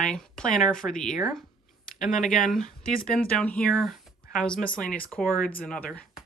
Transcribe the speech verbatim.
my planner for the year. And then again, these bins down here house miscellaneous cords and other